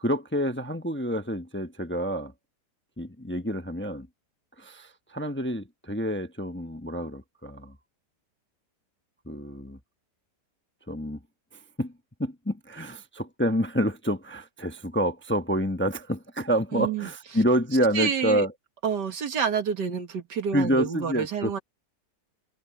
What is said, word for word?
그렇게 해서 한국에 가서 인제 제가 이 얘기를 하면 사람들이 되게 좀 뭐라 그럴까 그 좀 속된 말로 좀 '재수가 없어 보인다.'든가 뭐 음. 이러지 쓰지 않을까. 어 쓰지 않아도 되는 불필요한 그죠. 쓰지 외국어를 않고. 사용한